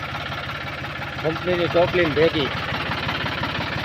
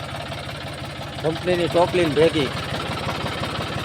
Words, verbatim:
કંપનીની ચોકલીને ભેગી